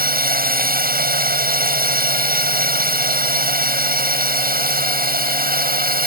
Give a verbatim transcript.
(no speech)